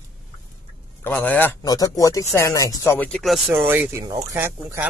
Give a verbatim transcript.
Các bạn thấy á, nội thất của chiếc xe này so với chiếc Luxury thì nó khác cũng khá